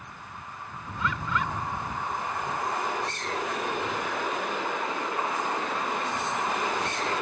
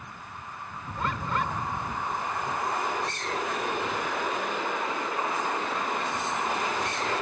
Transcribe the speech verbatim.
(no speech)